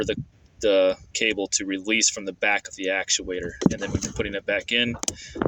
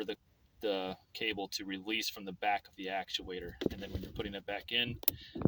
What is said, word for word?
the, the cable to release from the back of the actuator. And then when you're putting it back in,